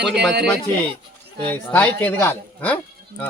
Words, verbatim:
మంచి మంచి స్థాయికి ఎదగాలి.